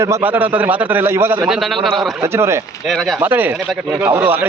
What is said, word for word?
ಮಾತಾಡ್ತಾರೆ ಮಾತಾಡ್ತಾರೆ ಇಲ್ಲ ಇವಾಗ ಸಚಿನ್ ಅವರೇ ಮಾತಾಡಿ ಅವರು